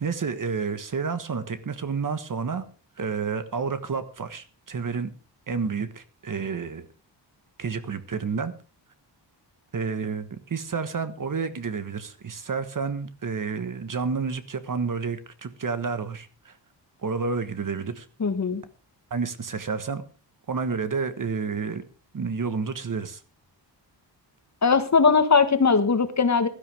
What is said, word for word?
Neyse e, şeyden sonra tekne turundan sonra e, Aura Club var. Sever'in en büyük e, gece kulüplerinden. E, istersen oraya gidilebilir. İstersen e, canlı müzik yapan böyle küçük yerler var. Oralara da gidilebilir. Hı hı. Hangisini seçersen ona göre de e, yolumuzu çizeriz. Aslında bana fark etmez. Grup genelde